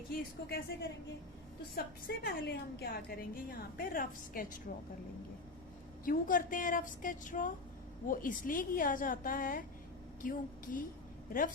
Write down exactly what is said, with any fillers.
देखिए इसको कैसे करेंगे, तो सबसे पहले हम क्या करेंगे, यहाँ पे रफ स्केच ड्रॉ कर लेंगे। क्यों करते हैं रफ स्केच ड्रॉ? वो इसलिए किया जाता है क्योंकि रफ